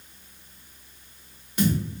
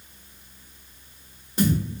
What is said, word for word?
(no speech)